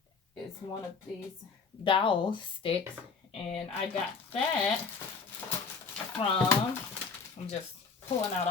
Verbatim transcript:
is one of these dowel sticks, and I got that from, I'm just pulling out